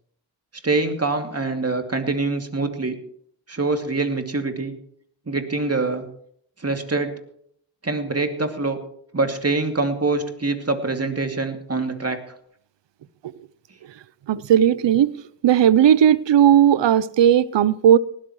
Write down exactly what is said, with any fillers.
Staying calm and uh, continuing smoothly shows real maturity. Getting uh, flustered can break the flow, but staying composed keeps the presentation on the track. Absolutely. The ability to uh, stay composed